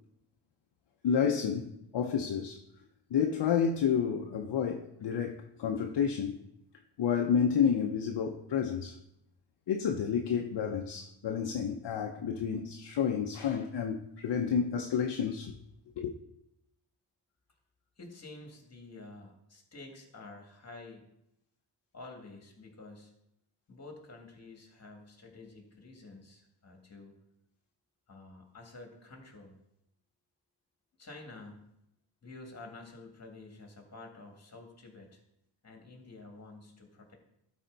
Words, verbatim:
liaison officers, they try to avoid direct confrontation while maintaining a visible presence. It's a delicate balance, balancing act between showing strength and preventing escalations. It seems the uh, stakes are high always because both countries have strategic reasons uh, to uh, assert control. China views Arunachal Pradesh as a part of South Tibet, and India wants to protect.